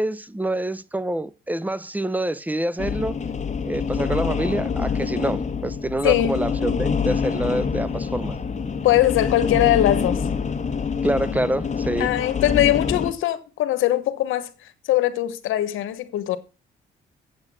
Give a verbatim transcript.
es, no es como, es más si uno decide hacerlo, eh, pasar con la familia, a que si no, pues tiene uno Sí, como la opción de, de hacerlo de, de ambas formas. puedes hacer cualquiera de las dos. Claro, claro, sí. Ay, pues me dio mucho gusto conocer un poco más sobre tus tradiciones y cultura.